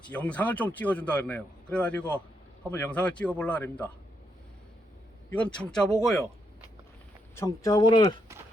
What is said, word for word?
영상을 좀 찍어준다 그러네요. 그래가지고 한번 영상을 찍어 보려고 합니다. 이건 청자보고요. 청자보를